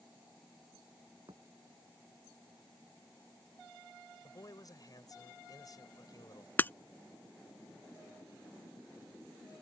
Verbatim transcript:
The boy was a handsome, innocent-looking little fellow.